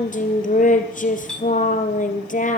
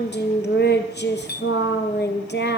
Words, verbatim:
And bridges falling down.